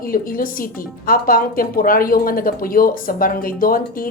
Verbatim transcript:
Iloilo City. Apang temporaryo nga nagapuyo sa Barangay Donti,